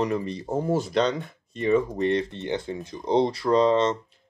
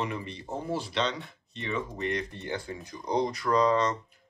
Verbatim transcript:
Gonna be almost done here with the S twenty-two Ultra.